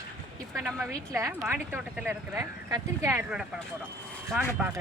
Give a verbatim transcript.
இப்போ நம்ம வீட்டில் மாடி தோட்டத்தில் இருக்கிற கத்திரிக்காய் அறுவடை பண்ண போகிறோம். வாங்க பார்க்கலாம்.